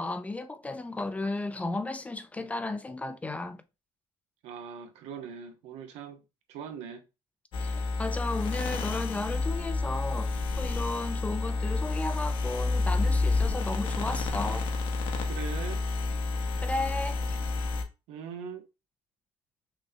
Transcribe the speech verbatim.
마음이 회복되는 거를 경험했으면 좋겠다라는 생각이야. 아, 그러네. 오늘 참 좋았네. 맞아. 오늘 너랑 대화를 통해서 또 이런 좋은 것들을 소개하고 나눌 수 있어서 너무 좋았어. 그래. 그래. 음.